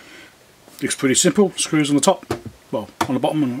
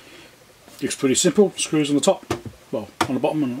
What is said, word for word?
Looks pretty simple. Screws on the top, well on the bottom and